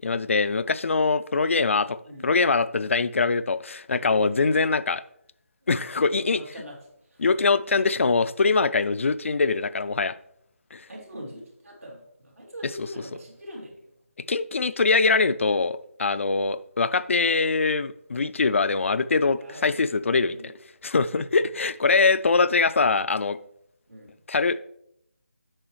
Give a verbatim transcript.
いや、マジで、昔のプロゲーマーと、プロゲーマーだった時代に比べると、なんかもう全然なんか、こう、い、意味、陽気なおっちゃんでしかもストリーマー界の重鎮レベルだからもはや。あいつも重鎮だったの？あいつはえ、そうそうそう。知ってるんだよ。近畿に取り上げられると、あの、若手 VTuber でもある程度再生数取れるみたいな。そうこれ、友達がさ、あの、タル、